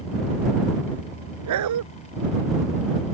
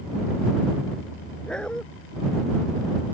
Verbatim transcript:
(no speech)